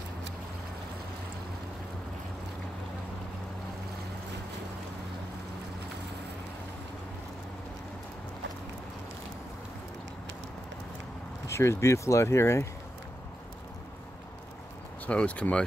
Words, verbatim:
Sure is beautiful out here, eh? So I always come out